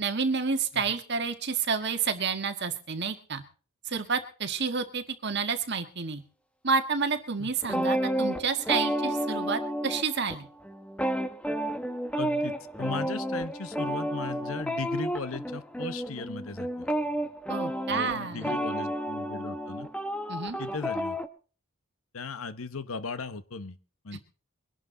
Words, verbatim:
नवीन-नवीन स्टाईल करायची सवय सगळ्यांनाच असते, नाही का? सुरुवात कशी होते ती कोणालाच माहिती नाही. मग आता मला तुम्ही सांगा का तुमच्या स्टाईलची सुरुवात कशी झाली? अगदीच. माझ्या स्टाईलची सुरुवात माझ्या डिग्री कॉलेजच्या फर्स्ट इयरमध्ये झाली होती. हो का? जे डिग्री कॉलेजमध्ये गेलो होतो ना, हं, तिथे झाली होती. त्याआधी जो गबाडा होतो मी, म्हणजे